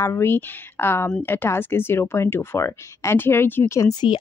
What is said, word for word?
every um, task is zero point two four. And here you can see